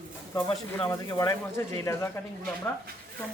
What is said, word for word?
প্রবাসীগুলো আমাদেরকে অর্ডার করেছে যে লেজার কাটিংগুলো আমরা